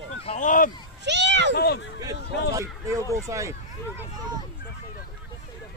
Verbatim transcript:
Come on, Callum! Shield! Callum! Good. Callum. Leo, go side.